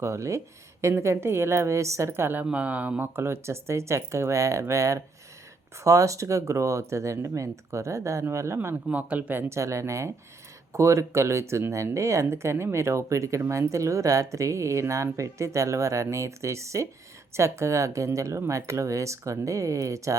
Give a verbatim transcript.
వేసుకోవాలి. ఎందుకంటే ఇలా వేసేసరికి అలా మా మొక్కలు వచ్చేస్తాయి, చక్కగా వే వేర్ ఫాస్ట్గా గ్రో అవుతుందండి మెంతికూర. దానివల్ల మనకు మొక్కలు పెంచాలనే కోరిక కలుగుతుందండి. అందుకని మీరు ఒక పిడికెడు మెంతులు రాత్రి నానబెట్టి తెల్లవారు నీరు తీసి చక్కగా గింజలు మట్టిలో వేసుకోండి.